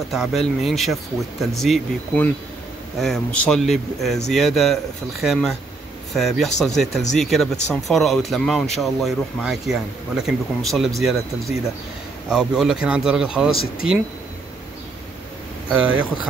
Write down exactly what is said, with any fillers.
تعبال ما ينشف والتلزيق بيكون مصلب زيادة في الخامة، فبيحصل زي تلزيق كده بتصنفره او تلمعه ان شاء الله يروح معاك يعني، ولكن بيكون مصلب زيادة التلزيق ده. او بيقول لك هنا عند درجة حرارة ستين ياخد